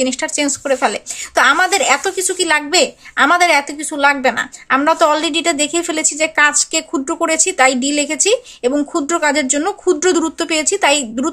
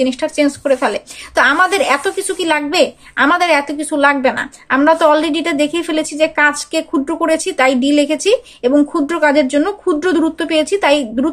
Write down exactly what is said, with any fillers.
জিনিসটা চেঞ্জ করে ফেলে। তো আমাদের এত কিছু কি লাগবে? আমাদের এত কিছু লাগবে না। আমরা তো অলরেডি এটা দেখিয়ে ফেলেছি যে কাজকে ক্ষুদ্র করেছি তাই ডি লিখেছি, এবং ক্ষুদ্র কাজের জন্য ক্ষুদ্র দূরত্ব পেয়েছি তাই দ্রুত